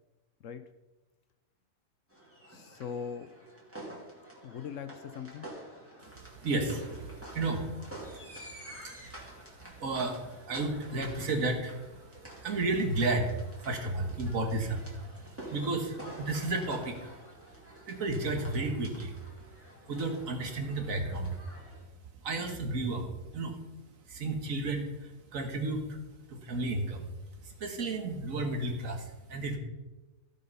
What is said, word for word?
right? So, would you like to say something? Yes, you know, uh, I would like to say that I'm really glad, first of all, you brought this up because this is a topic people judge very quickly without understanding the background. I also grew up, you know, seeing children contribute to family income, especially in lower middle class, and they